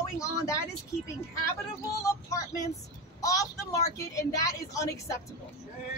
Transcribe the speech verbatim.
going on. That is keeping habitable apartments off the market, and that is unacceptable.